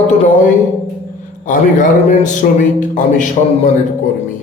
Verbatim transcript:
তো নয়, আমি গার্মেন্টস শ্রমিক, আমি সম্মানের কর্মী।